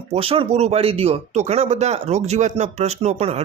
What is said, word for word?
પોષણ પૂરું પાડી દો તો ઘણા બધા રોગ જીવાતના પ્રશ્નો પણ